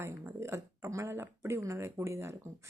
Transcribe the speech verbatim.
அது அது நம்மளால் அப்படி உணரக்கூடியதாக இருக்கும்.